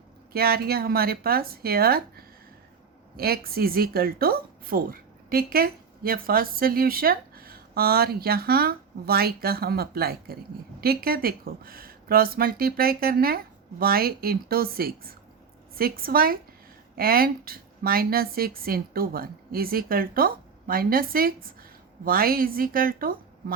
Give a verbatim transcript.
क्या आ रही है हमारे पास hair x is equal to four. ठीक है, ये फर्स्ट सोल्यूशन। और यहाँ y का हम अप्लाई करेंगे। ठीक है, देखो क्रॉस मल्टीप्लाई करना है, y into six, six Y and minus six into one is equal to minus six, Y is equal to